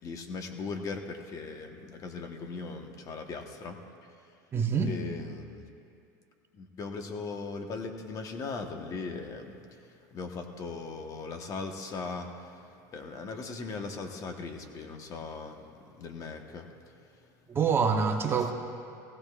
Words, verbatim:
gli smash burger perché a casa dell'amico mio c'ha la piastra Mhm. e abbiamo preso le pallette di macinato lì e abbiamo fatto la salsa, è una cosa simile alla salsa crispy, non so, del Mac. Buona, tipo